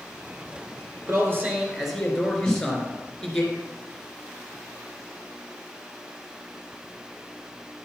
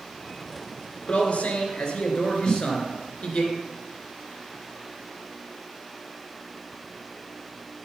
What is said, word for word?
But all the same, as he adored his son, he gave